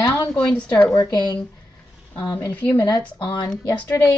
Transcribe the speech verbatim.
Now I'm going to start working um, in a few minutes on yesterday's